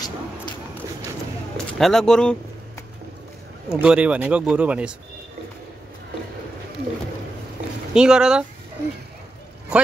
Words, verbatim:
हेला गोरु गोरे भनेको गोरु भनेछु यी गर त